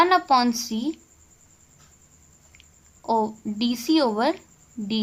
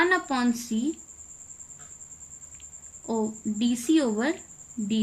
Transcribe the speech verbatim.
one upon C O D C over D